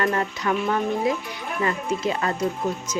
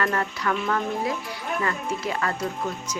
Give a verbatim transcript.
নানার ঠাম্মা মিলে নাতিকে আদর করছে।